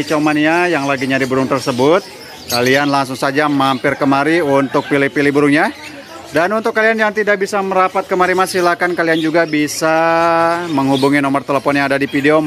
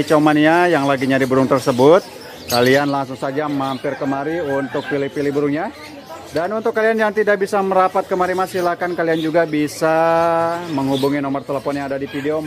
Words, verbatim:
Comania yang lagi nyari burung tersebut, kalian langsung saja mampir kemari untuk pilih-pilih burungnya. Dan untuk kalian yang tidak bisa merapat kemari, mas, silakan kalian juga bisa menghubungi nomor telepon yang ada di video.